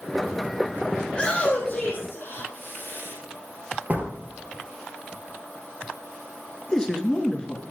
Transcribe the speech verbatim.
Oh, Jesus. This is wonderful.